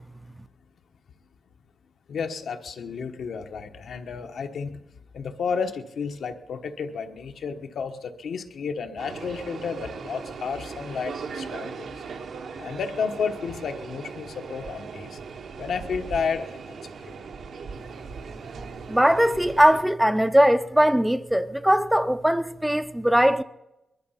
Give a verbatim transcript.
Yes, absolutely, you are right. And uh, I think in the forest it feels like protected by nature because the trees create a natural shelter that blocks harsh sunlight with strong roots. And that comfort feels like emotional support on days when I feel tired and insecure. By the sea, I feel energized by nature because the open space, bright